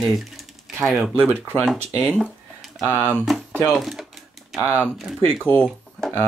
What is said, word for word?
It kind of a little bit crunch in. Um, so um, pretty cool. Uh,